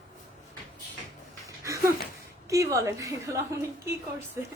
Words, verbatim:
কি বলেন এগুলো? উনি কি করছে?